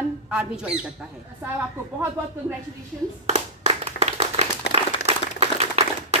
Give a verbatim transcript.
Army join करता है। साहब आपको बहुत बहुत कंग्रेचुलेशंस।